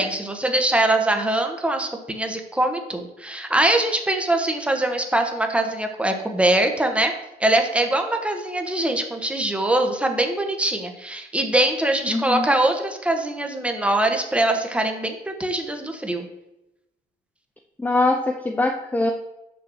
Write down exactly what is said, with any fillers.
Se você deixar, elas arrancam as roupinhas e come tudo. Aí a gente pensou assim, em fazer um espaço, uma casinha co- é, coberta, né? Ela é, é igual uma casinha de gente, com tijolo, sabe? Bem bonitinha. E dentro a gente Uhum. coloca outras casinhas menores para elas ficarem bem protegidas do frio. Nossa, que bacana.